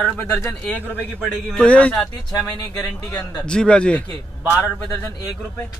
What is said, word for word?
रुपए दर्जन एक रुपए की पड़ेगी, मेरे तो पास आती है छह महीने की गारंटी के अंदर। जी भैया जी, देखिए बारह रुपए दर्जन एक रुपए,